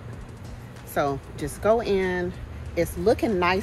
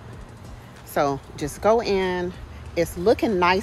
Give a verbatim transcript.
So just go in. It's looking nice